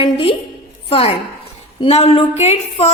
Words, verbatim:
twenty-five. Now look at first.